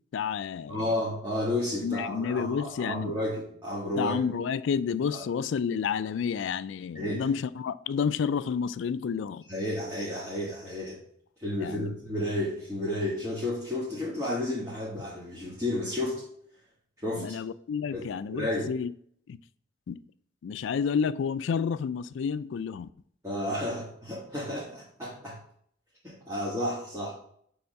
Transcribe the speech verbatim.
بتاع اه اه لوسي بتاع عمرو الأجنبي، بص عمرو يعني. واكد عمرو ده واكد. عمرو واكد، بص وصل للعالمية يعني، وده حقيقة مشرف، وده مشرف المصريين كلهم. حقيقة حقيقة حقيقة حقيقة. فيلم فيلم يعني فيلم رايق فيلم رايق. شفت شفت شفت شفت بعد نزل بحاجات بعد، مش كتير بس شفت انا شفت بقول لك يعني، بص رايق. مش عايز اقول لك هو مشرف المصريين كلهم. آه. آه صح صح.